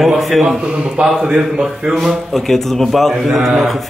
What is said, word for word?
Mag je een bepaald gedeelte mag je filmen. Oké, okay, tot een bepaald gedeelte mag je filmen.